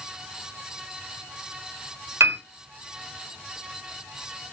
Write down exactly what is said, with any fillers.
(no speech)